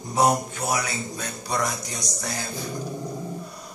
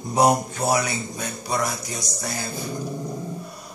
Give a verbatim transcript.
bomb falling, vaporate yourself.